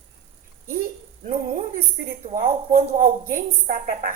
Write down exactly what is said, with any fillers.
E no mundo espiritual, quando alguém está para